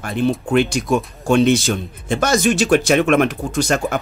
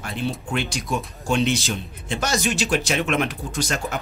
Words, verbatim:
ali mu critical condition. The Buzz U G kwa chali kulama tukutusako